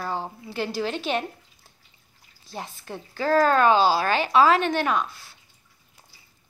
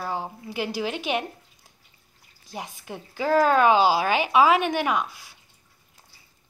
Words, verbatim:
I'm going to do it again. Yes, good girl. All right, on and then off.